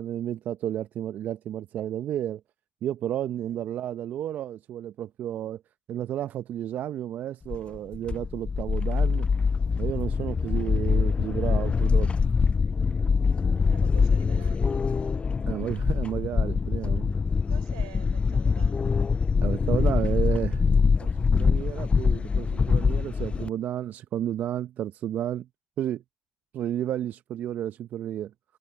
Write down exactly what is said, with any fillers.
hanno inventato le arti, mar- le arti marziali davvero. Io però n- andare là da loro ci vuole proprio... È andato là, ha fatto gli esami, mio maestro gli ha dato l'ottavo dan, ma io non sono così, così bravo, purtroppo. Quando sei Eh, mag- magari, speriamo. cos'è l'ottavo danno? Eh, L'ottavo dan è straniera, poi dopo straniera c'è il primo dan, secondo dan, terzo dan, così. Sono i livelli superiori alla cintura nera.